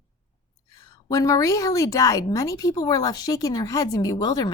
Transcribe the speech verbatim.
When Marie Helly died, many people were left shaking their heads in bewilderment.